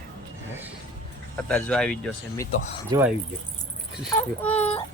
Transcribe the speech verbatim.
અત્યારે જો આવી ગયો છે મિતો, જો આવી ગયો